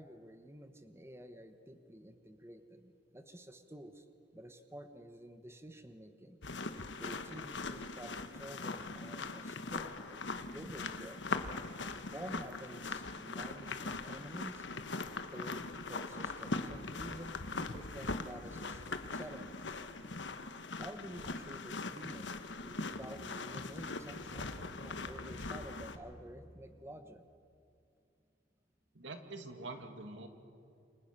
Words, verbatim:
where humans and A I are deeply integrated, not just as tools, but as partners in decision making, creativity, problem solving, and global threats. All happens managing economies, creating ecosystems, and even different status settlements. How do we ensure that humans without removing assumptions and overshadowed by algorithmic logic? That is one of the mo-